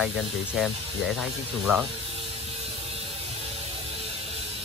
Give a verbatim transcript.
Đây cho anh chị xem, dễ thấy chiếc xuồng lớn.